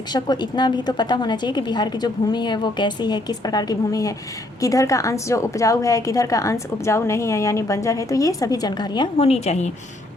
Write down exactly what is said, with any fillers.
शिक्षक को इतना भी तो पता होना चाहिए कि बिहार की जो भूमि है वो कैसी है, किस प्रकार की भूमि है, किधर का अंश जो उपजाऊ है, किधर का अंश उपजाऊ नहीं है यानी बंजर है, तो ये सभी जानकारियाँ होनी चाहिए।